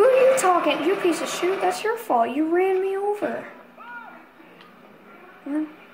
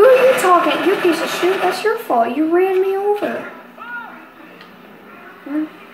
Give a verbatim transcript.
Who are you talking? You piece of shit. That's your fault. You ran me over. Hmm?